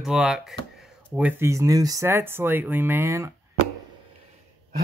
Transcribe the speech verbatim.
Good luck with these new sets lately, man.